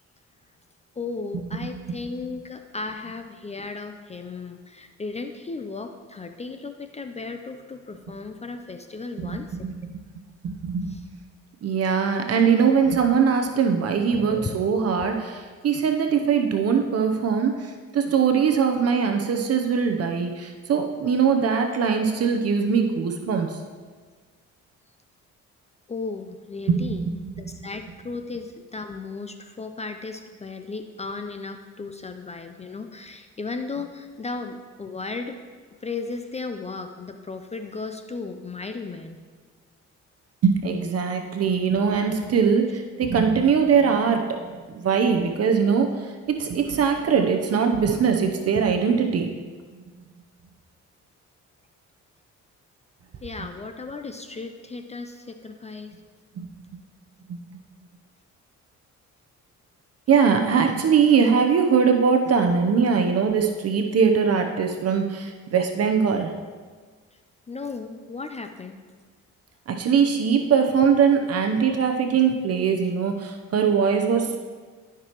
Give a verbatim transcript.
Oh, I think I have heard of him. Didn't he walk thirty kilometers barefoot to perform for a festival once? Yeah, and you know, when someone asked him why he worked so hard, he said that if I don't perform, the stories of my ancestors will die. So, you know, that line still gives me goosebumps. Oh, really? The sad truth is the most folk artists barely earn enough to survive, you know. Even though the world praises their work, the profit goes to middlemen. Exactly, you know, and still they continue their art. Why? Because you know, it's it's sacred. It's not business. It's their identity. Yeah, what about street theater's sacrifice? Yeah, actually, have you heard about the Ananya? You know, the street theater artist from West Bengal. No, what happened? Actually, she performed an anti-trafficking plays. You know, her voice was